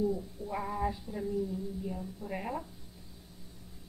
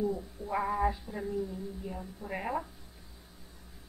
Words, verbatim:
o, o astro ali enviando por ela.